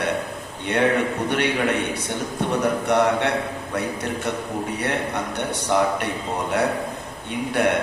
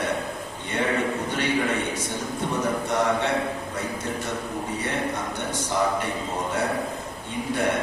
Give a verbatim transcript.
ஏழு குதிரைகளை செலுத்துவதற்காக வைத்திருக்கக்கூடிய அந்த சாட்டை போல இந்த